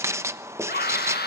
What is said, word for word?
(no speech)